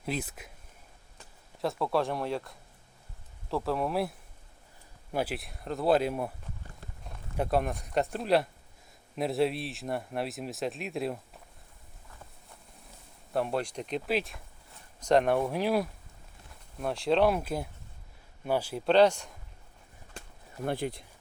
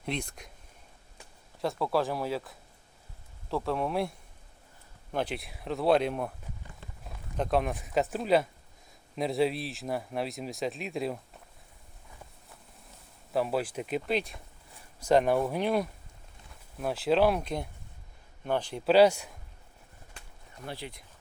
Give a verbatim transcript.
віск. Зараз покажемо, як топимо ми. Значить, розварюємо, така у нас каструля нержавіючна на вісімдесят літрів. Там, бачите, кипить. Все на вогню. Наші рамки, наш прес. Значить,